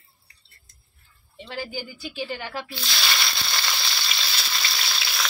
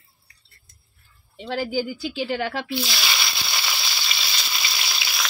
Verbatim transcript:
এবারে দিয়ে দিচ্ছি কেটে রাখা পেঁয়াজ।